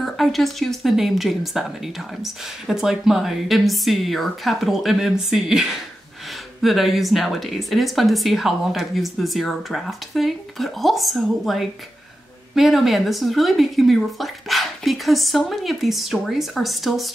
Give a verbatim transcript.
I just use the name James that many times. It's like my M C or capital M M C that I use nowadays. It is fun to see how long I've used the zero draft thing, but also like, man, oh man, this is really making me reflect back because so many of these stories are still